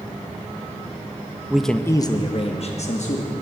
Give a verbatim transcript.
We can easily arrange some soup.